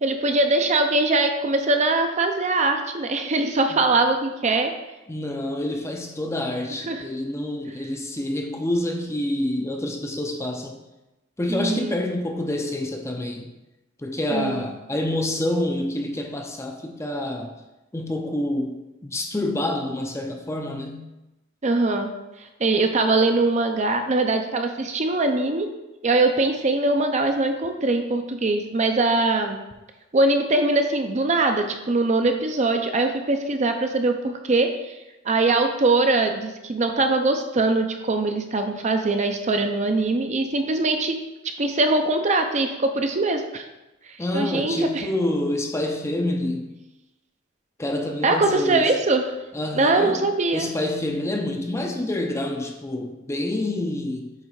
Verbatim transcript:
Ele podia deixar alguém já começando a fazer a arte, né? Ele só falava o que quer. Não, ele faz toda a arte. Ele não, ele se recusa que outras pessoas façam. Porque eu acho que perde um pouco da essência também. Porque Sim. a, a emoção e o que ele quer passar fica um pouco disturbado de uma certa forma, né? Aham. É, Eu tava lendo um mangá, na verdade, eu tava assistindo um anime, e aí eu pensei em ler o mangá, mas não encontrei em português. Mas a... o anime termina assim, do nada, tipo, no nono episódio. Aí eu fui pesquisar pra saber o porquê. Aí a autora disse que não tava gostando de como eles estavam fazendo a história no anime e simplesmente, tipo, encerrou o contrato e ficou por isso mesmo. Eu, Ah, gente, tipo Spy Family. O cara também ah, aconteceu aconteceu isso. isso? Não, eu não Aham. sabia. Spy Family é muito mais underground, tipo, bem